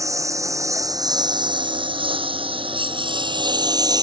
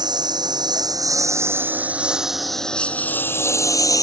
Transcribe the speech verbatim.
(no speech)